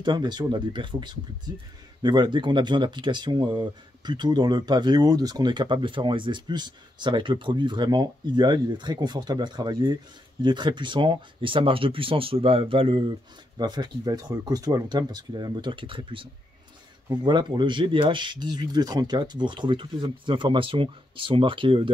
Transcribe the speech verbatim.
Bien sûr, on a des perfos qui sont plus petits. Mais voilà, dès qu'on a besoin d'applications euh, plutôt dans le pavé haut de ce qu'on est capable de faire en S D S plus, ça va être le produit vraiment idéal. Il est très confortable à travailler, il est très puissant et sa marge de puissance bah, va, le, va faire qu'il va être costaud à long terme parce qu'il a un moteur qui est très puissant. Donc voilà pour le G B H dix-huit V trente-quatre. Vous retrouvez toutes les petites informations qui sont marquées derrière.